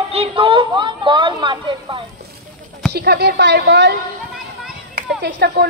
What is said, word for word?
কিন্তু বল মাঠের পায়ে, শিখাদের পায়ের বল চেষ্টা করল।